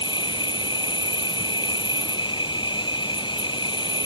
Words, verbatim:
(no speech)